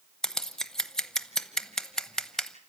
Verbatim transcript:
(no speech)